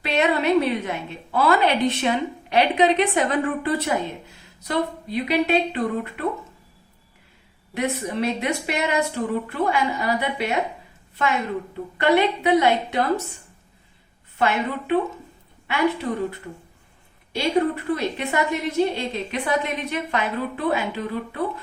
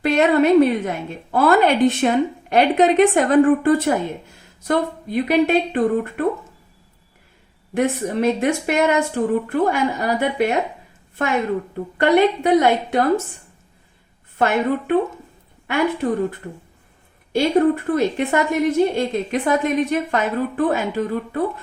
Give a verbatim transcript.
Pair हमें मिल जाएंगे। On addition add करके सेवन रूट टू चाहिए, so you can take to root two, this make this pair as two root two and another pair five root two. Collect the like terms five root two and two root two. एक root two एक के साथ ले लीजिए, एक एक के साथ ले लीजिए, five root two and to root two